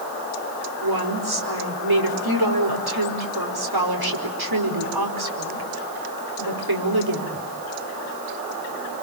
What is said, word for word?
Once, I made a futile attempt for a scholarship at Trinity, Oxford, and failed again.